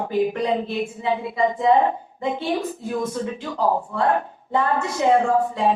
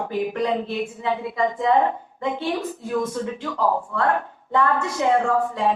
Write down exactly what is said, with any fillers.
people engaged in agriculture. The kings used to offer large share of land